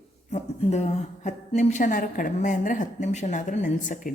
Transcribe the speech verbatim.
ಒಂದು ಹತ್ತು ನಿಮಿಷನಾದ್ರೂ ಕಡಿಮೆ ಅಂದರೆ ಹತ್ತು ನಿಮಿಷನಾದರೂ ನೆನೆಸೋಕ್ಕಿಡಿ.